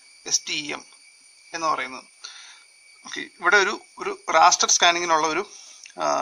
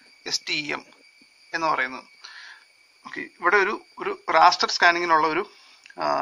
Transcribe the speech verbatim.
S T M എന്ന് പറയുന്നത്. Okay, ഇവിടെ ഒരു ഒരു റാസ്റ്റർ സ്കാനിങ്ങിനുള്ള ഒരു